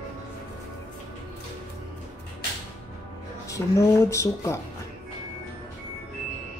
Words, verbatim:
Sunod, suka.